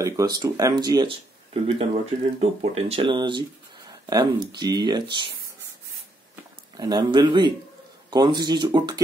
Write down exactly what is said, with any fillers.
equals to mgh. It will be converted into potential energy mgh, and m will be कौन सी चीज उठ के